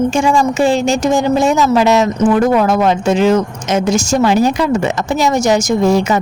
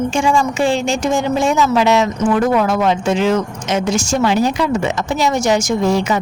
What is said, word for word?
ഭയങ്കര നമുക്ക് എഴുന്നേറ്റ് വരുമ്പോഴേ നമ്മുടെ മൂഡ് പോണ പോലത്തെ ഒരു ദൃശ്യമാണ് ഞാൻ കണ്ടത്. അപ്പം ഞാൻ വിചാരിച്ചു വേഗം